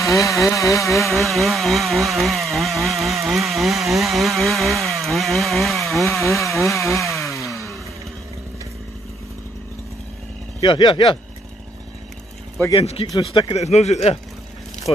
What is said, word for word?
Here, here, here. Again, keeps on sticking its nose out there.